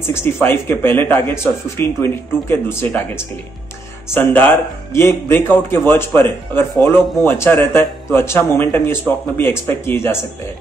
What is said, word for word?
Sixty five के पहले targets और फिफ्टीन ट्वेंटी टू के दूसरे टारगेट्स के लिए। संधार ये एक ब्रेकआउट के वर्ज पर है, अगर फॉलो अप मूव अच्छा रहता है तो अच्छा मोमेंटम ये स्टॉक में भी एक्सपेक्ट किए जा सकते हैं।